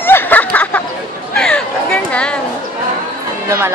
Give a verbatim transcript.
Ganyan. Lumala